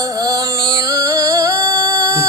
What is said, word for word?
Amin.